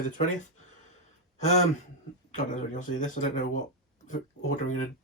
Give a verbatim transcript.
the twentieth. Um, God knows when you'll see this. I don't know what order I'm going to